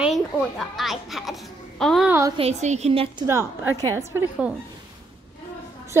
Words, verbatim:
Or your iPad. Oh, okay, so you connect it up. Okay, that's pretty cool. So